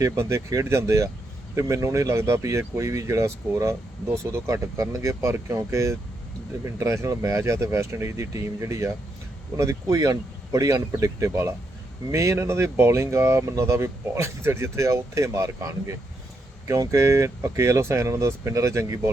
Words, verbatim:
ਛੇ ਬੰਦੇ ਖੇਡ ਜਾਂਦੇ ਆ ਤੇ ਮੈਨੂੰ ਨਹੀਂ ਲੱਗਦਾ ਵੀ ਇਹ ਕੋਈ ਵੀ ਜਿਹੜਾ ਸਕੋਰ ਆ ਦੋ ਸੌ ਤੋਂ ਘੱਟ ਕਰਨਗੇ। ਪਰ ਕਿਉਂਕਿ ਇੰਟਰਨੈਸ਼ਨਲ ਮੈਚ ਆ ਤੇ ਵੈਸਟ ਇੰਡੀਜ਼ ਦੀ ਟੀਮ ਜਿਹੜੀ ਆ ਉਹਨਾਂ ਦੀ ਕੋਈ ਅਨ ਬੜੀ ਅਨਪ੍ਰਡਿਕਟੇਬਲ ਆ। ਮੇਨ ਇਹਨਾਂ ਦੀ ਬੌਲਿੰਗ ਆ, ਮੈਨੂੰ ਲੱਗਦਾ ਵੀ ਬੌਲਿੰਗ ਜਿੱਥੇ ਆ ਉੱਥੇ ਮਾਰ ਖਾਣਗੇ ਕਿਉਂਕਿ ਅਕੇਲ ਹੁਸੈਨ ਉਹਨਾਂ ਦਾ ਸਪਿਨਰ ਆ, ਚੰਗੀ ਬੌਲਿੰਗ